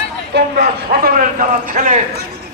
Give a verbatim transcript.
তোমরা সদরের যারা ছেলে